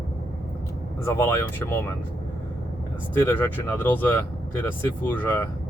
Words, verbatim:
zawalają się moment. Jest tyle rzeczy na drodze, tyle syfu, że